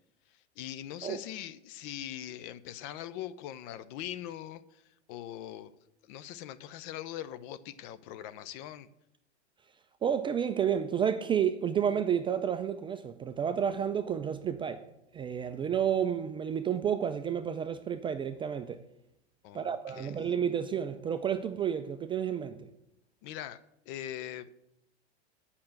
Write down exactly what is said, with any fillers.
Y no sé Oh, si, si empezar algo con Arduino o no sé, se me antoja hacer algo de robótica o programación. oh, qué bien, qué bien. Tú sabes que últimamente yo estaba trabajando con eso, pero estaba trabajando con Raspberry Pi. Eh, Arduino me limitó un poco, así que me pasé a Raspberry Pi directamente para, Ok. para no tener limitaciones. Pero ¿cuál es tu proyecto? ¿Qué tienes en mente? Mira, eh,